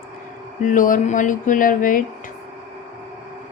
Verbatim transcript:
lower molecular weight,